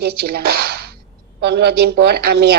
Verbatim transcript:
দিয়েছিলাম। পনেরো দিন পর আমি